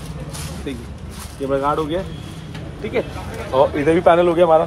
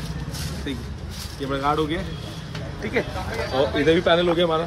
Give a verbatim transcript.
ठीक है, ये बड़ा गार्ड हो गया। ठीक है, और इधर भी पैनल हो गया हमारा।